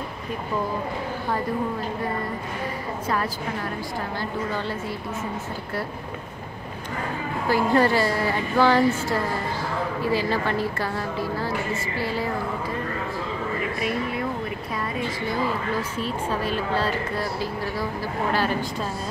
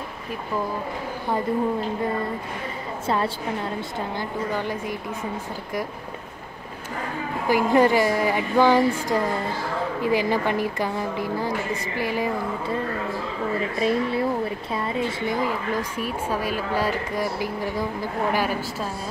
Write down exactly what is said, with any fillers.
இப்போது அதுவும் வந்து சார்ஜ் பண்ண ஆரம்பிச்சிட்டாங்க. டூ டாலர்ஸ் எயிட்டி சென்ட்ஸ் இருக்குது. இப்போ இன்னொரு அட்வான்ஸ்டு இது என்ன பண்ணியிருக்காங்க அப்படின்னா, இந்த டிஸ்பிளேலே வந்துட்டு ஒரு ட்ரெயின்லேயும் ஒரு கேரேஜ்லேயும் எவ்வளோ சீட்ஸ் அவைலபிளாக இருக்குது அப்படிங்கிறதும் வந்து போட ஆரம்பிச்சிட்டாங்க.